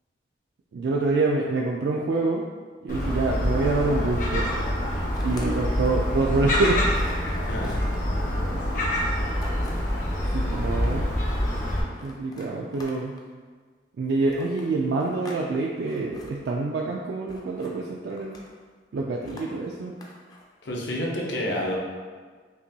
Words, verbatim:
Yo el otro día me, me compré un juego y dije, ya, me voy a dar un gusto. Y lo, lo, lo probé. Complicado, pero. Oye, y el mando de la Play que está muy bacán como en cuanto lo presentaron. Los gatillos y eso. Pues fíjate que al,